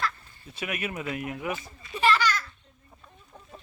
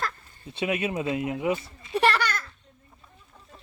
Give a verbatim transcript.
İçine girmeden yiyin kız.